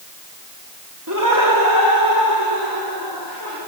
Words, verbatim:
(no speech)